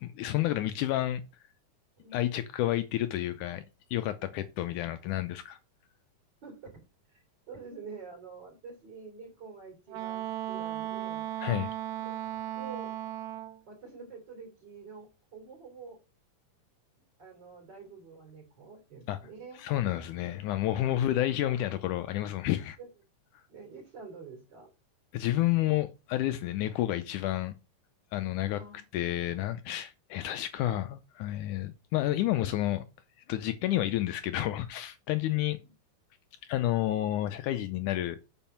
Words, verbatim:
その中でも一番愛着が湧いているというか、良かったペットみたいなのって何ですか？そうですね、あの、私、猫が一番好きなんで、はもう、私のペット歴のほぼほぼ、あの、大部分は猫でい。すあ、ね。そうなんですね。まあ、モフモフ代表みたいなところありますもんね。ね、ゆきさんどうですか？自分も、あれですね、猫が一番、あの、長くあ、て、なん、え、確か、えーまあ、今もその、えっと、実家にはいるんですけど、単純に、あのー社会人になる